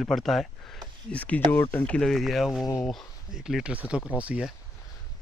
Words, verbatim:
पड़ता है। इसकी जो टंकी लगी है वो एक लीटर से तो क्रॉस ही है।